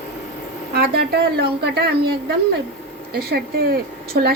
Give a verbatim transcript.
আদাটা লঙ্কাটা আমি একদম এর সাথে ছোলার